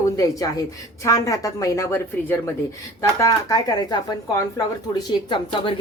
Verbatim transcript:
होऊन द्यायचे आहेत, छान राहतात महिनाभर फ्रीजरमध्ये. तर आता काय करायचं, आपण कॉर्नफ्लॉवर थोडीशी एक चमचाभर